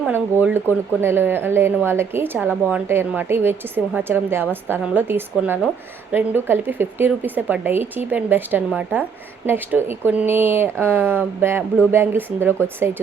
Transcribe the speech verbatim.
మనం గోల్డ్ కొనుక్కునే లేని వాళ్ళకి చాలా బాగుంటాయి అన్నమాట. ఇవి వచ్చి సింహాచలం దేవస్థానంలో తీసుకున్నాను. రెండు కలిపి ఫిఫ్టీ రూపీసే పడ్డాయి, చీప్ అండ్ బెస్ట్ అనమాట. నెక్స్ట్ ఈ కొన్ని బ్లూ బ్యాంగిల్స్ ఇందులోకి వచ్చాయి.